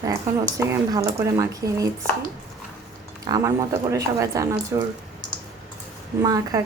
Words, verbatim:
তো এখন হচ্ছে আমি ভালো করে মাখিয়ে নিচ্ছি। আমার মতো করে সবাই চানাচুর মাখা